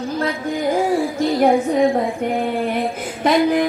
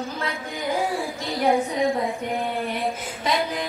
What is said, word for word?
लगती अज़मत तन